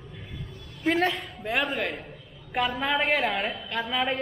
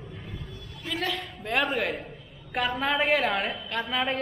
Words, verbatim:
പിന്നെ വേറൊരു കാര്യം, കർണാടകയിലാണ് കർണാടക